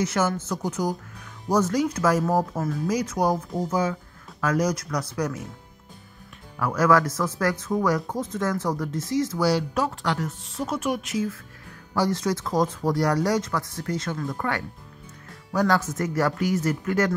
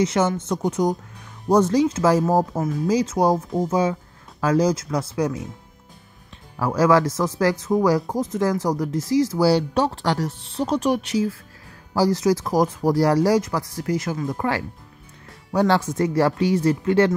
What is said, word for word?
Sokoto was lynched by a mob on May twelfth over alleged blasphemy. However, the suspects, who were co-students of the deceased, were docked at the Sokoto Chief Magistrate Court for their alleged participation in the crime. When asked to take their pleas, they pleaded